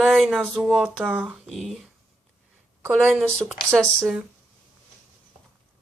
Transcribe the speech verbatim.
Kolejna złota i kolejne sukcesy.